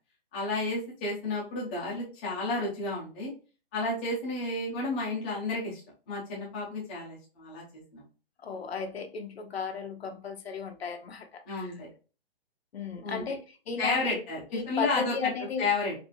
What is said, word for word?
అలా ఏసి చేసినప్పుడు గారెలు చాలా రుచిగా ఉంటాయి. అలా చేసినయి గూడా మా ఇంట్లో అందరికిష్టం. మా చిన్న పాపకి చాలా ఇష్టం అలా చేసినవి. ఓహ్! అయితే ఇంట్లో గారెలు కంపల్సరీ ఉంటాయన్నమాట. ఆ! ఉంటాయి. హ్మ్. అంటే ఉంటాయి. ఇలాంటి ఫేవరెట్. ఈ టిఫిన్‌లో పద్ధతి అదొకటి అనేది ఫేవరెట్.